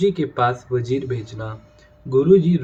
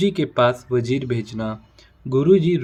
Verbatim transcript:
जी के पास वजीर भेजना। गुरुजी